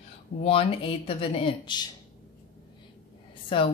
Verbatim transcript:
one eighth of an inch. So